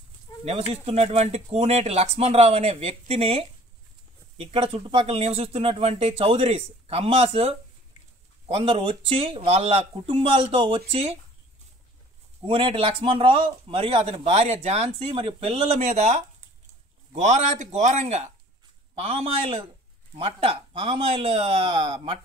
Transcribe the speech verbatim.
నివసిస్తున్నటువంటి కూనేటి లక్ష్మణ్ రావు అనే వ్యక్తిని ఇక్కడ చుట్టుపక్కల నివసిస్తున్నటువంటి చౌదరీస్ కమ్మాస్ కొందరు వచ్చి వాళ్ళ కుటుంబాలతో వచ్చి కూనేటి లక్ష్మణ్ రావు మరియు అతని భార్య ఝాన్సీ మరియు పిల్లల మీద ఘోరాతి ఘోరంగా పామాయిల్ మట్ట పామాయిల్ మట్ట